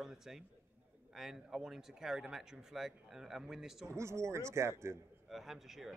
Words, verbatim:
on the team, and I want him to carry the Matchroom flag and, and win this tournament. Who's Warren's captain? Uh, Hamza Shearer.